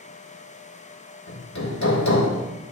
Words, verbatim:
(no speech)